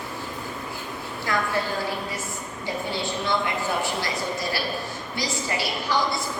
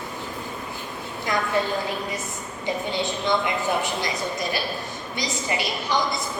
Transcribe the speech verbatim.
After learning this definition of adsorption isothermal, we'll study how this